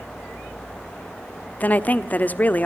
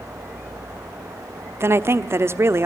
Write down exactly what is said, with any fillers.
then I think that is really